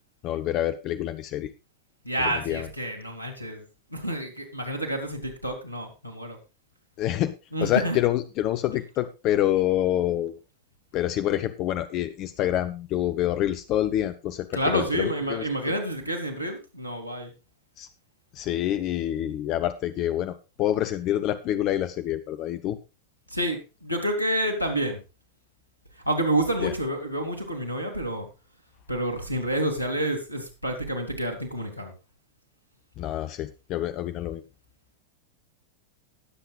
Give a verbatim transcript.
no volver a ver película ni serie. Ya, sí, es que no manches. Imagínate quedarte sin TikTok. No, me muero. O sea, yo no, yo no uso TikTok, pero, pero sí, por ejemplo, bueno, Instagram, yo veo Reels todo el día, entonces Claro, sí, prácticamente lo único que imagínate si te quedas sin red. No, bye. Sí, y aparte que, bueno, puedo prescindir de las películas y las series, ¿verdad? ¿Y tú? Sí, yo creo que también. Aunque me gustan Ya. mucho, veo, veo mucho con mi novia, pero, pero sin redes sociales es prácticamente quedarte incomunicado. No, sí, yo opino lo mismo.